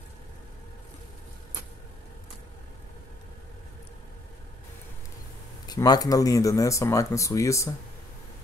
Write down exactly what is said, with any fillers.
Que máquina linda, né? Essa máquina suíça.